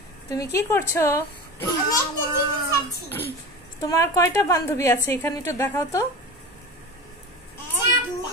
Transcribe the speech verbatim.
তুমি কি করছো? তোমার কয়টা বান্ধবী আছে এখানে একটু দেখাও তো।